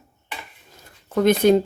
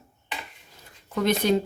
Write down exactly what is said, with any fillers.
খুবই সিম্পল।